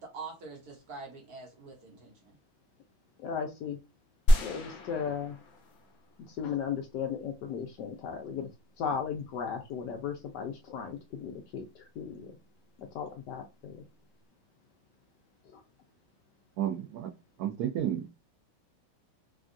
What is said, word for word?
the author is describing as with intention. Oh, I see. Just to consume and understand the information entirely, get a solid grasp or whatever somebody's trying to communicate to you. That's all I got for you. Um, I'm thinking